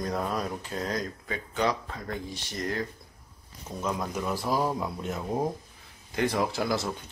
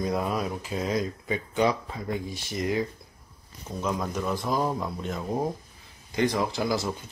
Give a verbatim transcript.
이렇게 육백 각 팔백이십 공간 만들어서 마무리하고 대리석 잘라서